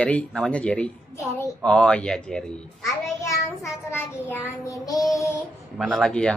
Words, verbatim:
Jerry, namanya Jerry. Jerry. Oh iya Jerry. Kalau yang satu lagi yang ini. Mana lagi yang